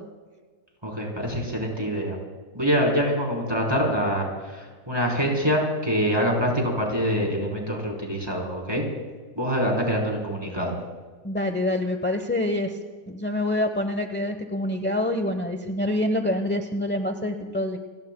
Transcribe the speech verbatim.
Ok, me parece excelente idea. Voy a ya mismo a contratar a una agencia que haga plástico a partir de elementos reutilizados, ¿ok? Vos anda creando el comunicado. Dale, dale, me parece de diez. Ya me voy a poner a crear este comunicado y bueno, a diseñar bien lo que vendría siendo el envase de este proyecto.